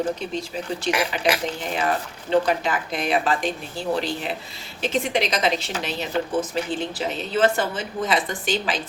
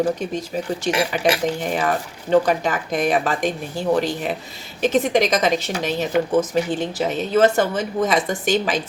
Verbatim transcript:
दोनों के बीच में कुछ चीज़ें अटक गई हैं या नो कांटेक्ट है या बातें नहीं हो रही है या किसी तरह का कनेक्शन नहीं है, तो उनको उसमें हीलिंग चाहिए। You are someone who has the same mind